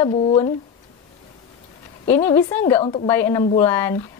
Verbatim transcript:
Bun. Ini bisa nggak untuk bayi enam bulan?